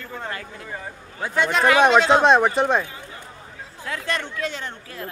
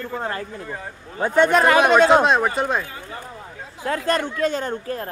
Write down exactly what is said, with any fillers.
वत्सल भाई वत्सल भाई वत्सल भाई सर सर रुकिए जरा रुकिए जरा